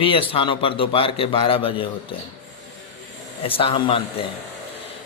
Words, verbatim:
भी स्थानों पर दोपहर के बारह बजे होते हैं, ऐसा हम मानते हैं।